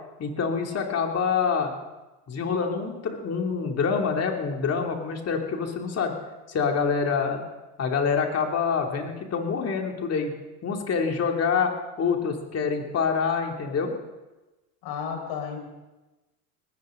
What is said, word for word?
Então isso acaba desenrolando um, um drama, né? Um drama como história, porque você não sabe se a galera, a galera acaba vendo que estão morrendo tudo aí. Uns querem jogar, outros querem parar, entendeu? Ah, tá.